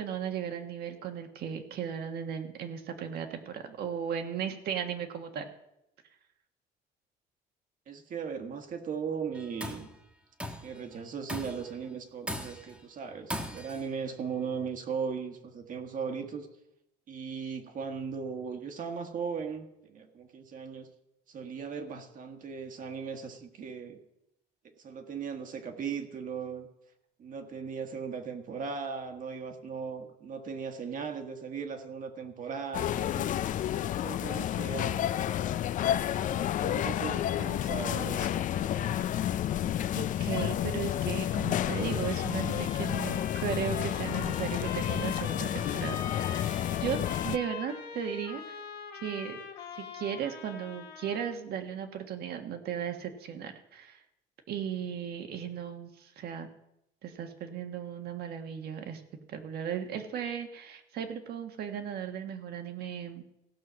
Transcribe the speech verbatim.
no van a llegar al nivel con el que quedaron en, el- en esta primera temporada o en este anime como tal. Es que, a ver, más que todo mi, mi rechazo así a los animes cortos es que tú sabes, ver anime es como uno de mis hobbies, pasatiempos favoritos. Y cuando yo estaba más joven, tenía como quince años, solía ver bastantes animes, así que eh, solo tenían doce capítulos, no tenía segunda temporada, no iba, no, no tenía señales de salir la segunda temporada. Entonces era Ok, pero es que, como te digo, es un anime que no creo que sea necesario que tenga una segunda temporada. Yo de verdad te diría que si quieres, cuando quieras darle una oportunidad, no te va a decepcionar. Y, y no, o sea, te estás perdiendo una maravilla espectacular. Él, él fue, Cyberpunk fue el ganador del mejor anime